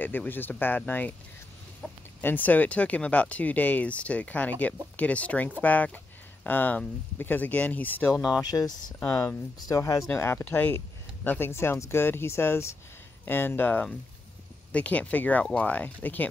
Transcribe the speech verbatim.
It was just a bad night. And so it took him about two days to kind of get get his strength back. Um, because again, he's still nauseous, um, still has no appetite. Nothing sounds good, he says. And um, they can't figure out why. They can't